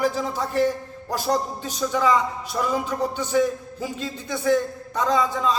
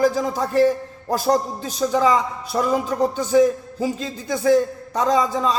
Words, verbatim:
যেন থাকে, অসৎ উদ্দেশ্য যারা ষড়যন্ত্র করতেছে, হুমকি দিতেছে, তারা যেন